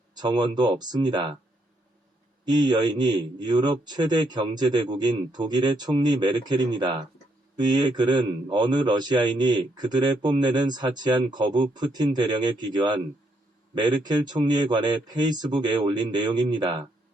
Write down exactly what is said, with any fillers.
정원도 없습니다. 이 여인이 유럽 최대 경제대국인 독일의 총리 메르켈입니다. 의의 글은 어느 러시아인이 그들의 뽐내는 사치한 거부 푸틴 대령에 비교한 메르켈 총리에 관해 페이스북에 올린 내용입니다.